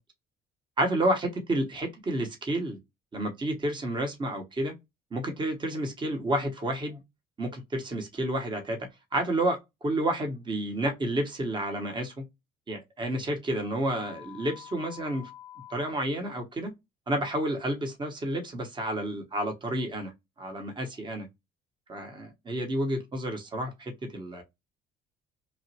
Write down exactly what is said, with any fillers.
عارف اللي هو حتّة ال حتّة الscale لمّا بتيجي ترسم رسمة أو كده، ممكن ت ترسم scale واحد في واحد، ممكن ترسم scale واحد على تلاتة، عارف اللي هو كل واحد بينقّي اللبس اللي على مقاسه، ي أنا شايف كده إن هو لبسه مثلًا ف بطريقة معيّنة أو كده، أنا باحاول ألبس نفس اللبس بس على ال على طريقي أنا، على مقاسي أنا، فهي دي وجهة نظري الصراحة في حتّة ال